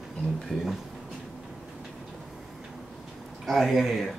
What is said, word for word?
I'm gonna pee. Ah, yeah, yeah.